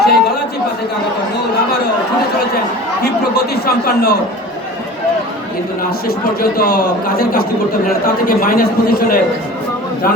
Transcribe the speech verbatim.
সেই গলাচিপা থেকে আগত নৌর আবারও ছুটে চলেছেন ক্ষিপ্র গতি সম্পন্ন, কিন্তু না শেষ পর্যন্ত কাজের কাজটি করতে পারে, তা থেকে মাইনাস পজিশনে